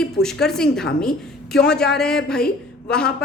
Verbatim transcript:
पुष्कर सिंह धामी क्यों जा रहे हैं भाई वहाँ पर?